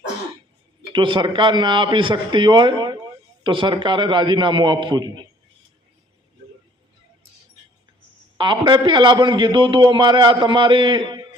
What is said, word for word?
જો સરકાર ના આપી શકતી હોય તો સરકારે રાજીનામું આપવું જોઈએ। આપણે પહેલા પણ કીધું હતું અમારે આ તમારી